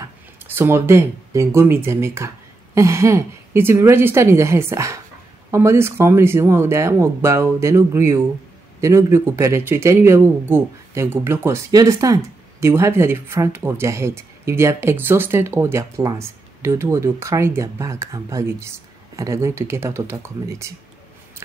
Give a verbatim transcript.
Some of them then go meet Emeka. Uh-huh. It will be registered in the head. Um, this community, one they won't bow, they no agree, they no agree to penetrate. Anywhere we will go, they go block us. You understand? They will have it at the front of their head. If they have exhausted all their plans, they'll do what they'll carry their bag and baggages, and they're going to get out of that community.